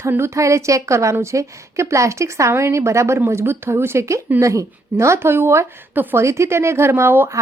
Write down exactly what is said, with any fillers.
ઠંડુ થાય એટલે ચેક કરવાનું છે કે પ્લાસ્ટિક સાવરણીની બરાબર મજબૂત થયું છે કે નહીં. ન થયું હોય તો ફરીથી તેને ગરમાવો.